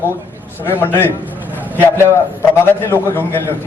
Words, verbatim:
सगळे मंडळी ही आपल्या प्रभागातली लोक घेऊन गेली होती.